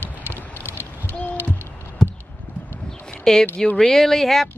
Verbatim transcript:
If you really have